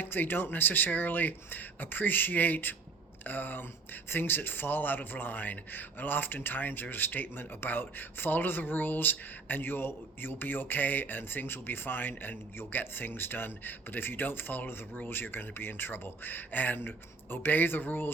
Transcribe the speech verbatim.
They don't necessarily appreciate um, things that fall out of line. And oftentimes there's a statement about follow the rules and you'll you'll be okay and things will be fine and you'll get things done. But if you don't follow the rules, you're going to be in trouble. And obey the rules